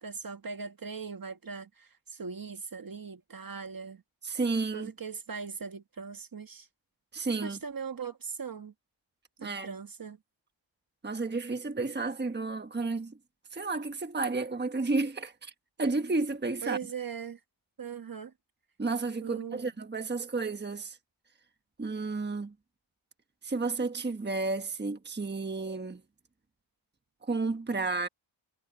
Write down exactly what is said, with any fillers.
pessoal pega trem, vai pra Suíça ali, Itália, todos Sim, aqueles países ali próximos. Acho sim. também uma boa opção. A É. França. Nossa, é difícil pensar assim, numa- quando, sei lá, o que que você faria com muito dinheiro? É difícil pensar. Pois é. Aham. Nossa, eu fico Não. viajando com essas coisas. Hum, se você tivesse que comprar.